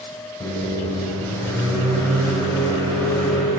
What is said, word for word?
(no speech)